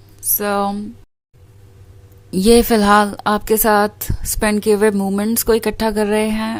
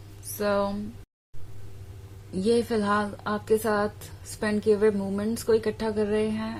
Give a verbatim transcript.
सो so, ये फिलहाल आपके साथ स्पेंड किए हुए मोमेंट्स को इकट्ठा कर रहे हैं